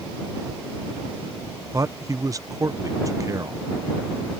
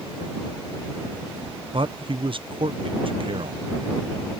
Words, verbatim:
But he was courtly to Carol.